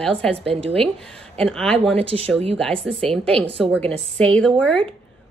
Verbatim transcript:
has been doing, and I wanted to show you guys the same thing. So we're going to say the word,